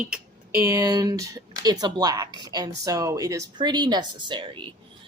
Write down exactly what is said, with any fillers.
and it's a black, and so it is pretty necessary.